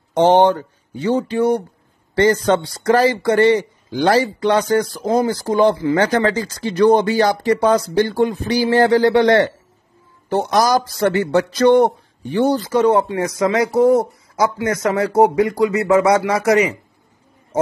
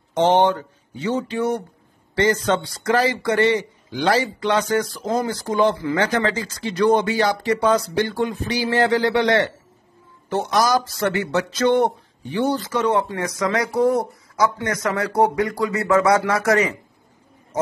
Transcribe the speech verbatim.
और यूट्यूब पे सब्सक्राइब करें live classes Om school of mathematics की, जो अभी आपके पास बिल्कुल फ्री में अवेलेबल है। तो आप सभी बच्चों यूज करो अपने समय को, अपने समय को बिल्कुल भी बर्बाद ना करें।